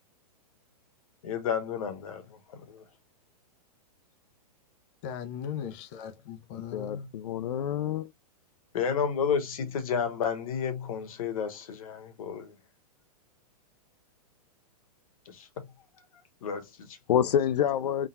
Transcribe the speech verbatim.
یه دندونم درد میکنه. دندونش درد میکنه درد میکنه بهنام داداش سیت جمع‌بندی یه کنسه دست جمعی بردی. حسین جواهر